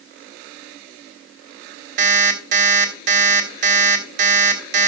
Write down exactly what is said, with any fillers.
(no speech)